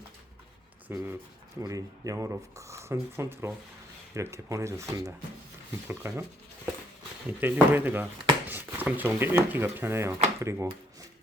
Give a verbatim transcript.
그 우리 영어로 큰 폰트로 이렇게 보내줬습니다. 볼까요? 이 델리브레드가 참 좋은 게 읽기가 편해요. 그리고